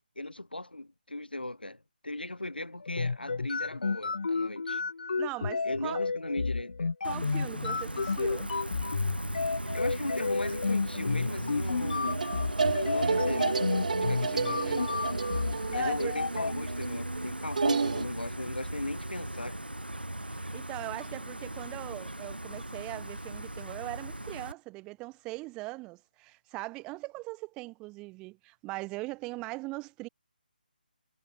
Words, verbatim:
Eu não suporto filmes de terror, cara. Teve um dia que eu fui ver porque a atriz era boa à noite. Não, mas eu qual... não consegui dormir direito, cara. Qual filme que você assistiu? Eu acho que é um terror mais infantil, mesmo assim. Não sei. Não, tipo... Eu tenho pavor de terror. Eu tenho pavor, eu não gosto, eu não gosto nem de pensar. Então, eu acho que é porque quando eu, eu comecei a ver filme de terror, eu era muito criança, devia ter uns seis anos, sabe? Eu não sei quantos anos você tem, inclusive, mas eu já tenho mais dos meus trinta.